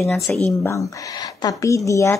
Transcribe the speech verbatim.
dengan seimbang, tapi dia